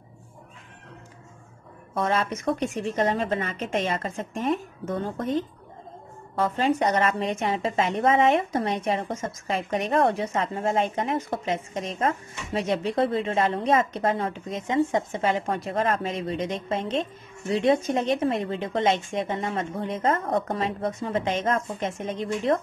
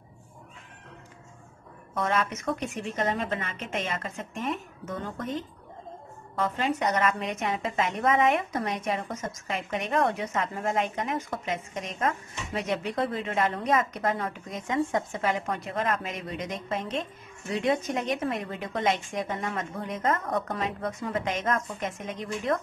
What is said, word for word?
और आप इसको किसी भी कलर में बना के तैयार कर सकते हैं, दोनों को ही। और फ्रेंड्स, अगर आप मेरे चैनल पे पहली बार आए हो तो मेरे चैनल को सब्सक्राइब करेगा और जो साथ में बेल आइकन है उसको प्रेस करेगा। मैं जब भी कोई वीडियो डालूंगी आपके पास नोटिफिकेशन सबसे पहले पहुंचेगा और आप मेरी वीडियो देख पाएंगे। वीडियो अच्छी लगे तो मेरी वीडियो को लाइक शेयर करना मत भूलिएगा और कमेंट बॉक्स में बताइएगा आपको कैसी लगी वीडियो।